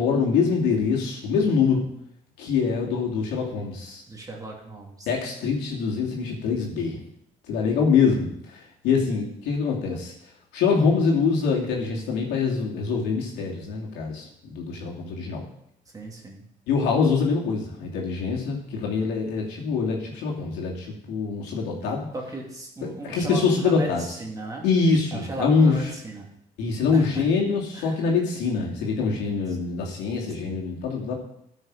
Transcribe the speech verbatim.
mora no mesmo endereço, o mesmo número que é do, do Sherlock Holmes. Do Sherlock Holmes. Extra duzentos e vinte e três B. Você vai ver que é o mesmo. E assim, o que, que acontece? O Sherlock Holmes ele usa a inteligência também para resolver mistérios, né? No caso do, do Sherlock Holmes original. Sim, sim. E o House usa a mesma coisa, a inteligência, que também ele é, é tipo, ele é tipo Sherlock Holmes, ele é tipo um superdotado. Aquelas pessoas superdotadas. Medicina, né? Isso. É um, isso, ele é um gênio, só que na medicina. Você vê que é um gênio da ciência, gênio, tá, tá,